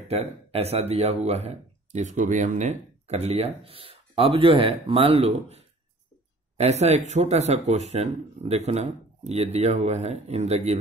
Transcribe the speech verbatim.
ऐसा दिया हुआ है, इसको भी हमने कर लिया। अब जो है मान लो ऐसा एक छोटा सा क्वेश्चन देखो ना, ये दिया हुआ है इन द गिवन